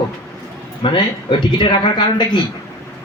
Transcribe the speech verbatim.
মানে ওই টিকিটে রাখার কারণটা কি?